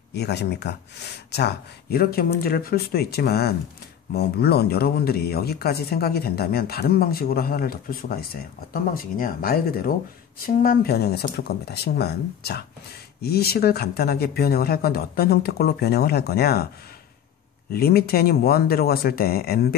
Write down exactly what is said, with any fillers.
이해 가십니까? 자, 이렇게 문제를 풀 수도 있지만 뭐 물론 여러분들이 여기까지 생각이 된다면 다른 방식으로 하나를 더 풀 수가 있어요. 어떤 방식이냐? 말 그대로 식만 변형해서 풀 겁니다. 식만. 자, 이 식을 간단하게 변형을 할 건데 어떤 형태꼴로 변형을 할 거냐? 리미트 n이 무한대로 갔을 때 n